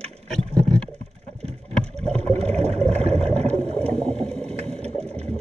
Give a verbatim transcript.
(no speech)